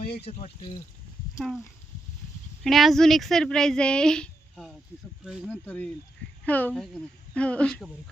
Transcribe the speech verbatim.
यायच्यात वाटतं. हां, आणि अजून एक सरप्राईज आहे. हां, ती सरप्राईज नंतर येईल. हो हो.